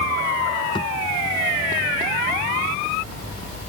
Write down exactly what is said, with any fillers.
(no speech)